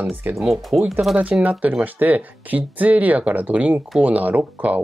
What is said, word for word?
なんですけども、こういった形になっておりまして、キッズエリアからドリンクコーナー、ロッカー、